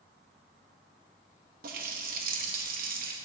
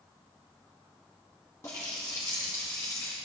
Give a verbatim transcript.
(no speech)